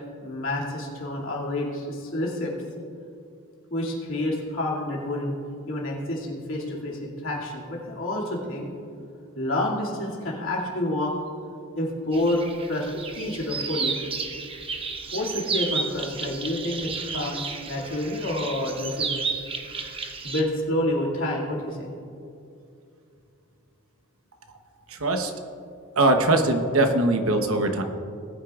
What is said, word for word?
massive stone or lake receipts, which creates a problem that wouldn't even exist in face-to-face interaction. But I also think long distance can actually work if both trust each other fully. What's your take on trust? Like, do you think it comes naturally or does it build slowly over time? What do you say? Trust, uh, trust it definitely builds over time.